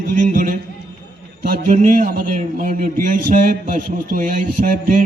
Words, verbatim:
দুদিন ধরে তার জন্যে আমাদের মাননীয় ডিআই সাহেব বা সমস্ত এআই সাহেবদের